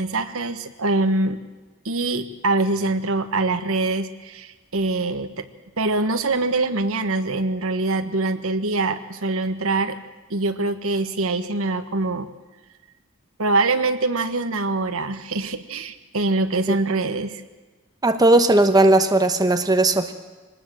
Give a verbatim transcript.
mensajes um, y a veces entro a las redes, eh, pero no solamente en las mañanas, en realidad durante el día suelo entrar y yo creo que sí, ahí se me va como probablemente más de una hora en lo que son redes. A todos se nos van las horas en las redes sociales.